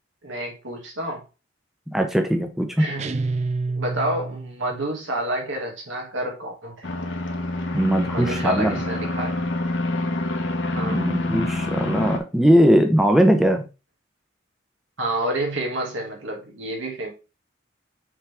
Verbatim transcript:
मैं एक पूछता हूँ। अच्छा ठीक है, पूछो। बताओ, मधुशाला के रचनाकार कौन थे? मधुशाला मधुशाला। किसने लिखा है? हाँ। मधुशाला, ये नॉवेल है क्या? हाँ, और ये फेमस है, मतलब ये भी फेमस।